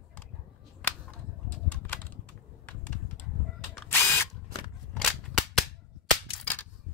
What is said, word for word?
(no speech)